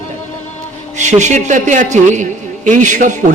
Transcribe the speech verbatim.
শেষেরটাতে আছে এই সব